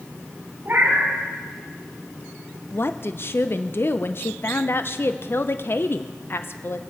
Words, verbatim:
What did Shubin do when she found out she had killed Akadi? Asked Flick.